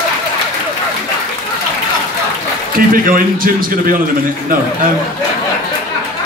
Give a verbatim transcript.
Keep it going, Jim's going to be on in a minute. No. Um,